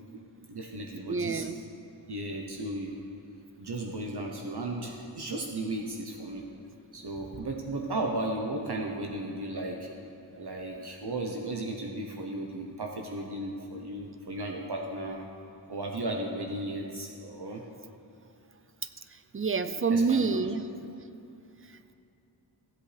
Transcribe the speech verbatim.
Definitely, but Yeah. it's yeah. So it just boils down to, and it's just the way it is for me. So, but but how about you? What kind of wedding would you like? Like, what is it, what is it going to be for you? The perfect wedding for you, for you and your partner, or have you had a wedding yet? Or Yeah, for despite both? me,